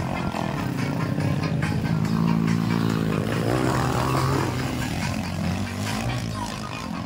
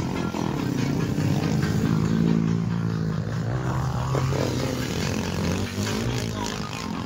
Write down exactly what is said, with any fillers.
(no speech)